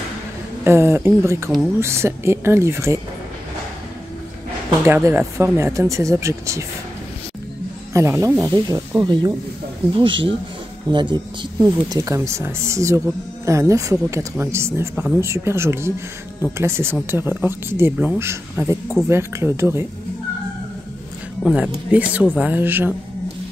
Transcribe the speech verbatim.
euh, une brique en mousse et un livret pour garder la forme et atteindre ses objectifs. Alors là, on arrive au rayon bougies. On a des petites nouveautés comme ça, six euros, ah, neuf euros quatre-vingt-dix-neuf, pardon, super joli. Donc là, c'est senteur orchidée blanche avec couvercle doré. On a baie sauvage